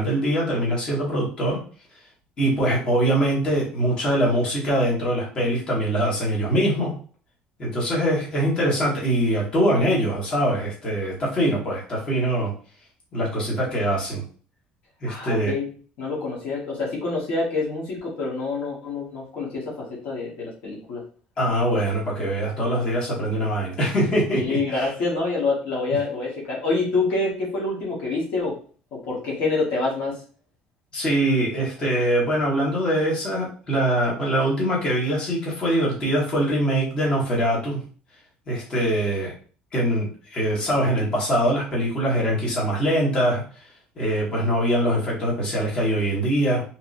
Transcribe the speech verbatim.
del día termina siendo productor y pues obviamente mucha de la música dentro de las pelis también la hacen ellos mismos. Entonces es, es interesante y actúan ellos, ¿sabes? Este, está fino, pues está fino las cositas que hacen. Ah, Este, ok. No lo conocía. O sea, sí conocía que es músico, pero no, no, no, no conocía esa faceta de, de las películas. ah, bueno, para que veas, todos los días se aprende una vaina. Sí, gracias, ¿no? Ya lo, la voy a, lo voy a checar. Oye, ¿y tú qué, qué fue lo último que viste o, o por qué género te vas más? Sí, este, bueno, hablando de esa, la, pues, la última que vi así que fue divertida fue el remake de Nosferatu. Este, que, en- eh, sabes, en el pasado las películas eran quizá más lentas, eh, pues no habían los efectos especiales que hay hoy en día.